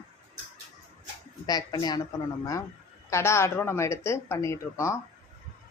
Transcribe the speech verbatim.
Back பண்ணி அனுப்பணும். நம்ம கடை ஆர்டரும் நம்ம எடுத்து பண்ணிக்கிட்டு இருக்கோம்.